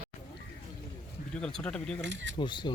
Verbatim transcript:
Video করেন, ছোট একটা ভিডিও করেন।